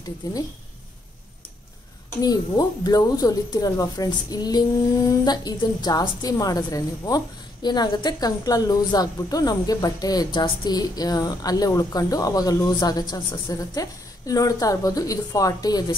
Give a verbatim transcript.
ಇಟ್ಟಿದ್ದೀನಿ. ನೀವು blouse ಹೊಲಿತೀರಲ್ವಾ friends, ಇಲ್ಲಿಂದ ಇದನ್ನು ಜಾಸ್ತಿ ಮಾಡಿದ್ರೆ ನೀವು ಏನಾಗುತ್ತೆ, ಕಂಕ್ಳ ಲೂಸ್ ಆಗಿಬಿಟ್ಟು ನಮಗೆ ಬಟ್ಟೆ ಜಾಸ್ತಿ ಅಲ್ಲೇ ಉಳ್ಕೊಂಡು ಅವಾಗ ಲೂಸ್ ಆಗೋ ಚಾನ್ಸಸ್ ಇರುತ್ತೆ. ಇಲ್ಲಿ ನೋಡ್ತಾ ಇರ್ಬೋದು, ಇದು ಫಾರ್ಟಿ ಇದೆ